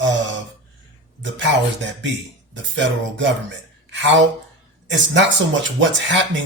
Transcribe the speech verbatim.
of the powers that be, the federal government. How it's not so much what's happening